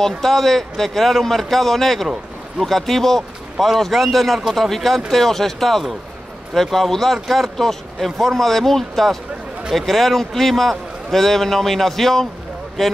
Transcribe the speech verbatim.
Vontade de crear un mercado negro lucrativo para os grandes narcotraficantes e os estados, recaudar cartos en forma de multas e crear un clima de denominación